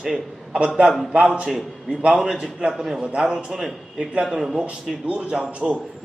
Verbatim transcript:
છે. આ બધા વિભાવ છે. વિભાવને જેટલા તમે વધારો છો ને એટલા તમે મોક્ષથી દૂર જાઓ છો.